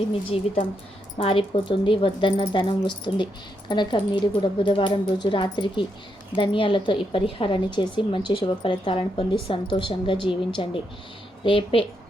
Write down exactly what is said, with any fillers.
మీ జీవితం మారిపోతుంది, వద్దన్న ధనం వస్తుంది. కనుక మీరు కూడా బుధవారం రోజు రాత్రికి ధనియాలతో ఈ పరిహారాన్ని చేసి మంచి శుభ ఫలితాలను పొంది సంతోషంగా జీవించండి. రేపే